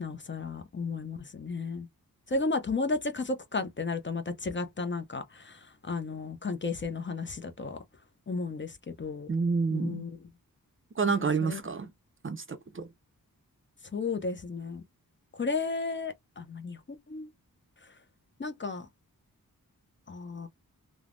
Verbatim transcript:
なおさら思いますね。それがまあ友達家族間ってなるとまた違ったなんかあの関係性の話だとは思うんですけど、ううん。ん、他なんかありそれますか？感じたこと。そうですね。これあ、まあ、日本なんかあー